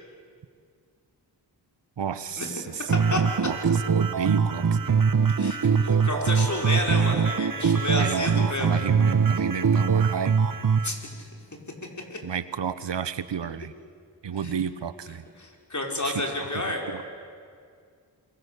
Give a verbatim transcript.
Nossa senhora, Crocs, eu odeio Crocs. Crocs é chulé, né, mano? Chulé azedo mesmo. A também deve dar uma raiva. Mas Crocs eu acho que é pior, velho. Eu odeio Crocs, velho. Crocs você acha que é pior?